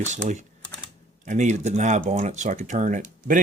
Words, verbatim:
Obviously, I needed the knob on it so I could turn it. But